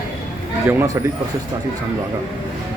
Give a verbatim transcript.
जेवणासाठी प्रशस्त अशी छान जागा.